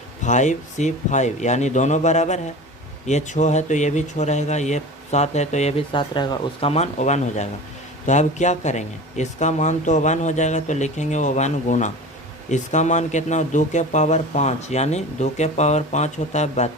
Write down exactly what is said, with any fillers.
Five C five यानी दोनों बराबर है, ये छः है तो ये भी छः रहेगा, ये सात है तो ये भी सात रहेगा, उसका मान वन हो जाएगा। तो अब क्या करेंगे, इसका मान तो वन हो जाएगा तो लिखेंगे वन गुना इसका मान कितना, दो के पावर पाँच यानी दो के पावर पाँच होता है